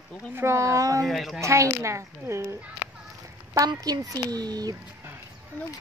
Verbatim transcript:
from China. Pumpkin seed.